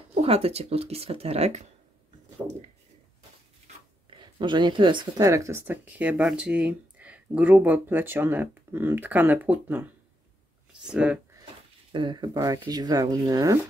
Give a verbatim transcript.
puchaty, cieplutki sweterek. Może nie tyle sweterek, to jest takie bardziej grubo plecione, tkane płótno z y, chyba jakiejś wełny.